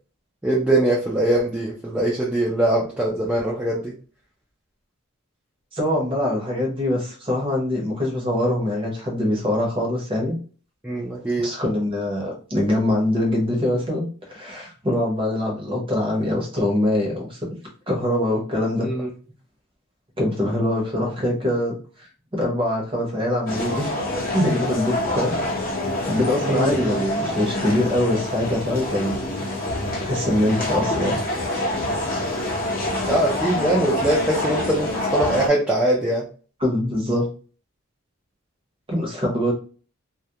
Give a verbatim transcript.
ايه الدنيا في الايام دي، في العيشه دي، اللعب بتاعت زمان والحاجات دي؟ طبعا بلعب الحاجات دي، بس بصراحة عندي ما كنتش بصورهم، يعني مكانش حد بيصورها خالص يعني. امم بس اكيد. كنا بن- بنتجمع عند جدتي مثلا، ونقعد بقى نلعب القطة العامية واستغماية والكهرباء والكلام ده. امم كانت بتبقى حلوة أوي بصراحة. تخيل كده أربع خمس عيال عمالين يجروا في البيت، فاهم؟ البيت أصلا عادي، ما بي- مش مش كبير أوي، بس ساعتها فاهم كان تحس إن أنت أصلا يعني. اه اكيد يعني، وتلاقي تحس ان انت ممكن تتصرف في اي حته عادي يعني. بالظبط. كنا بنستخبى جوه